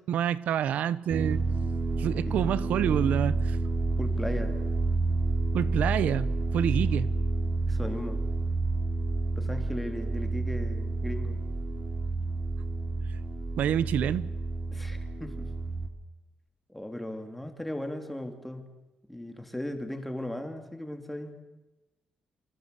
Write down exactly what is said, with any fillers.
más extravagante. Es como más Hollywood, la... Full playa. Full playa, full Iquique. Eso mismo. Los Ángeles, el, el Iquique gringo. Miami chileno. Oh, pero no, estaría bueno, eso me gustó. Y no sé, ¿te tengo alguno más? ¿Así que pensáis?